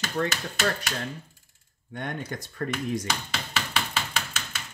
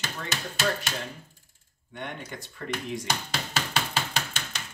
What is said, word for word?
break the friction, then it gets pretty easy.